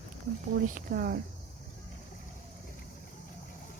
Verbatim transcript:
পরিষ্কার।